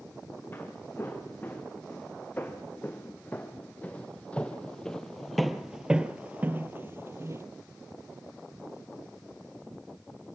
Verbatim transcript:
(no speech)